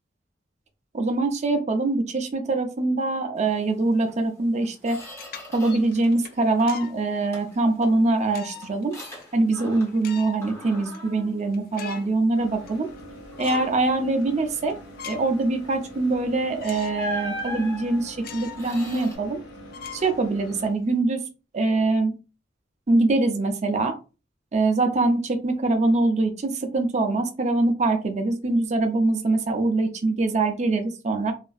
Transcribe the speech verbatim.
O zaman şey yapalım, bu Çeşme tarafında, eee, ya da Urla tarafında, işte, kalabileceğimiz karavan, eee, kamp alanı araştıralım. Hani, bize uygun mu, hani, temiz, güvenilir mi falan diye onlara bakalım. Eğer ayarlayabilirsek, eee, orada birkaç gün, böyle, eee, kalabileceğimiz şekilde planlama yapalım. Şey yapabiliriz, hani, gündüz, emm, gideriz mesela. Eee, zaten çekme karavan olduğu için sıkıntı olmaz. Karavanı park ederiz. Gündüz arabamızla mesela Urla içini gezer geliriz sonra